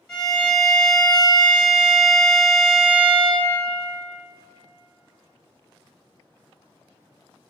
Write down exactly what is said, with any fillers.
(no speech)